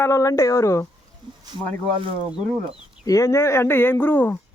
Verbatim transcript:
అంటే ఎవరు మనకి వాళ్ళు గురువులు ఏం అంటే ఏం గురువు